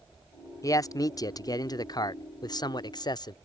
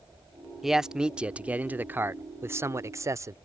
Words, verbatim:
He asked Mitya to get into the cart with somewhat excessive